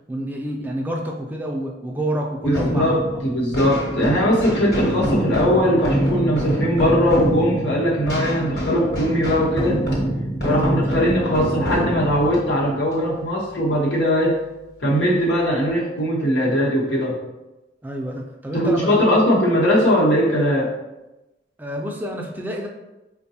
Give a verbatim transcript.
وان ايه يعني جارتك وكده و- وجارك وكل يوم مع. بالظبط بالظبط، يعني انا بس دخلت الخاص في الاول فعشان كنا مسافرين بره وجم، فقال لك ان هو ايه هندخله حكومي بقى وكده، فراحوا مدخليني خاص لحد ما اتعودت على الجو هنا في مصر، وبعد كده ايه كملت بقى نقلوني حكومي في الاعدادي وكده. ايوه، طب انت انت كنت لما دخلت. شاطر اصلا في المدرسه ولا ايه الكلام؟ آه بص انا في ابتدائي